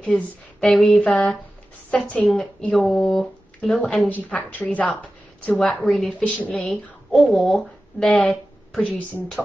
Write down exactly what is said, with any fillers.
because they're either setting your little energy factories up to work really efficiently, or they're producing toxic